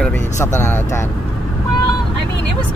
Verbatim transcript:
I mean, something out of ten. Well, I mean, it was